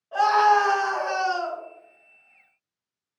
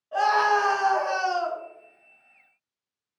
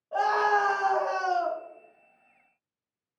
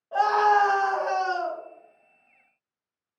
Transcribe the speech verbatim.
(no speech)